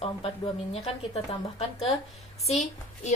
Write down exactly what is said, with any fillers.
O empat puluh dua minnya kan kita tambahkan ke si